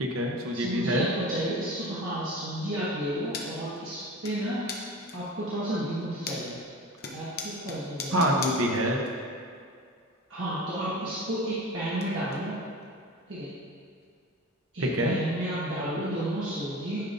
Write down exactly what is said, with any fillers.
ठीक है, सूजी भी है। सूजी आपको चाहिए सू हाँ, सूजी आप ले लो और इसपे ना आपको थोड़ा-सा दूध चाहिए। आपके पास दूध है? हाँ, दूध भी है। हाँ, तो आप इसको एक पैन में डाल लो, ठीक है? एक ठीक है। पैन में आप डाल लो दोनों सूजी